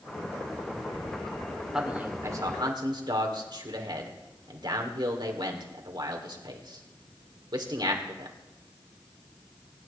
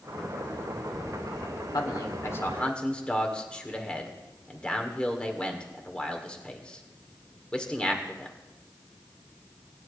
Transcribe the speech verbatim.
By the end, I saw Hanssen's dogs shoot ahead, and downhill they went at the wildest pace, twisting after them.